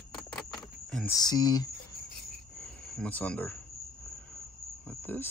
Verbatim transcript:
and see what's under. With this,